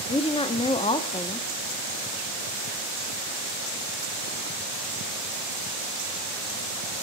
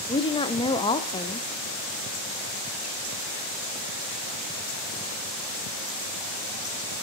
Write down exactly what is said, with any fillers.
We do not know all things.